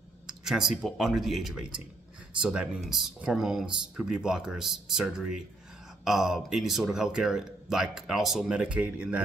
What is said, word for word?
trans people under the age of eighteen. So that means hormones, puberty blockers, surgery, uh, any sort of healthcare, like also Medicaid in that.